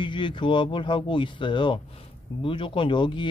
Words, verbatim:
위주의 교합을 하고 있어요. 무조건 여기에